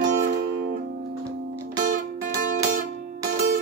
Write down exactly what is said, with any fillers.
(no speech)